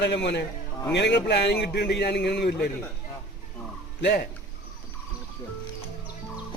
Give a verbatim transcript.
മോനെ ഇങ്ങനെ പ്ലാനിങ് കിട്ടിയിട്ടുണ്ടെങ്കിൽ ഞാൻ ഇങ്ങനെയൊന്നും ഇല്ലായിരുന്നു അല്ലേ?